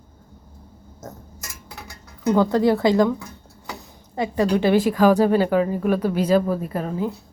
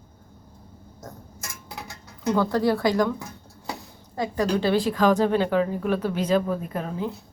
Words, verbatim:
ভর্তা দিয়ে খাইলাম, একটা দুইটা বেশি খাওয়া যাবে না কারণ এগুলো তো ভিজাবো, এই কারণে